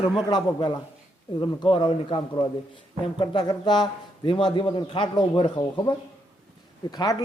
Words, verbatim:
રમકડા આપો પહેલાં તમને કવર આવીને કામ કરવા દે. એમ કરતાં કરતાં ધીમા ધીમા તમે ખાટલો ઉભો રખાવો, ખબર એ ખાટલો